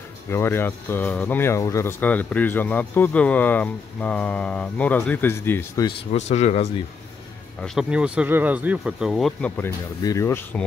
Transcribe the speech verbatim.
Говорят, ну, мне уже рассказали, привезено оттуда, но разлито здесь, то есть вэ эс жэ разлив. А чтобы не вэ эс жэ разлив, это вот, например, берешь, смотришь.